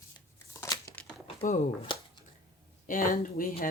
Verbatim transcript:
bow. And we have